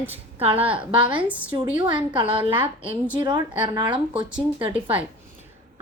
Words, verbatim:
Color Bhavan Studio and Color Lab, M G Road, Ernakulam, Cochin thirty-five.